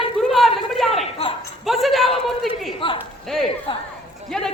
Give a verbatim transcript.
குருவா விளக்கமடியாரே வசுதேவ மூர்த்திக்கு டேய்